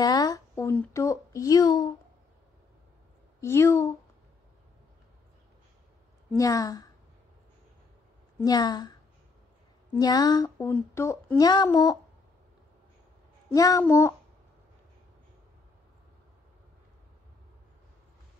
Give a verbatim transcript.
Ya untuk you. You. Nya. Nya. Nya untuk nyamuk. Nyamuk.